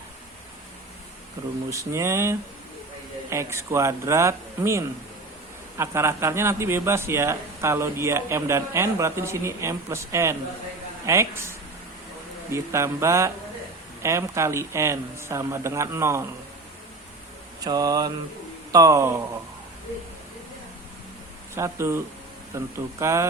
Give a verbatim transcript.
Rumusnya X kuadrat min. Akar-akarnya nanti bebas ya. Kalau dia M dan N berarti di sini M plus N. X ditambah M kali N sama dengan nol. Contoh satu, tentukan